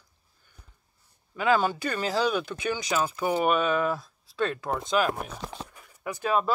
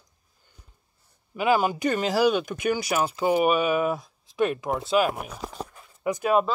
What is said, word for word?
Men är man dum i huvudet på kundtjänst på uh, Speedpark så är man ju. Jag ska